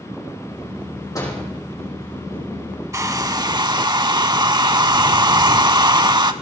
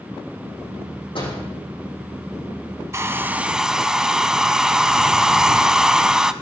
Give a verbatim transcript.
(no speech)